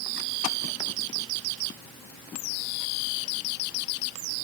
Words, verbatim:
(no speech)